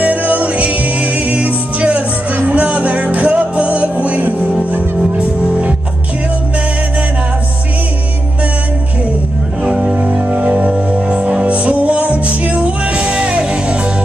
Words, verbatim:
Middle East, just another cup of weed. I've killed men and I've seen men kill. So won't you